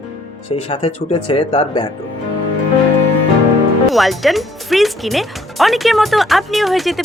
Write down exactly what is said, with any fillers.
সেই সাথে ছুটেছে তার ব্যাটও। ওয়ালটন ফ্রিজ কিনে অনেকের মতো আপনিও হয়ে যেতে